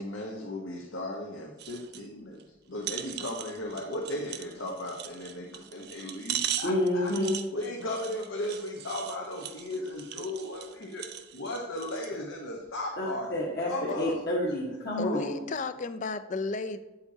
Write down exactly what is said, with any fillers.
minutes will be starting in fifteen minutes. Look, they be coming in here like, what they think they're talking about, and then they, and they leave. Mm-hmm. We ain't coming in for this. We talking about no kids in school. What the latest in the stock market? After eight thirty. Come on. We talking about the late